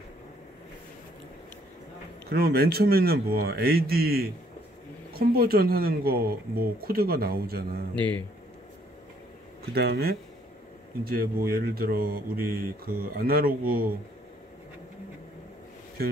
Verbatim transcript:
그러면 맨 처음에는 뭐 에이디 컨버전 하는 거 뭐 코드가 나오잖아. 네. 그 다음에 이제 뭐 예를 들어 우리 그 아날로그